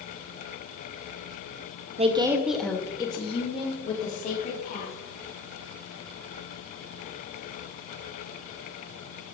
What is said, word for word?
They gave the oath its union with the sacred path.